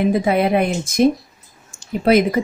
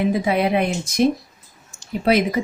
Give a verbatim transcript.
வெந்து தயாராகிருச்சு. இப்போ இதுக்கு